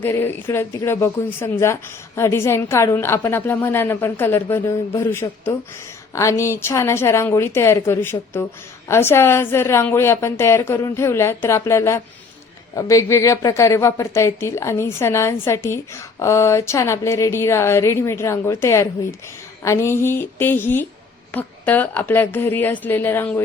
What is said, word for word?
वगैरे इकडं तिकडं बघून समजा डिझाईन काढून आपण आपल्या मनानं पण कलर बनवून भरू शकतो आणि छान अशा रांगोळी तयार करू शकतो. अशा जर रांगोळी आपण तयार करून ठेवल्या तर आपल्याला वेगवेगळ्या प्रकारे वापरता येतील आणि सणांसाठी छान आपले रेडी रेडीमेड रांगोळी तयार होईल. आणि ही तेही फक्त आपल्या घरी असलेल्या रांगोळी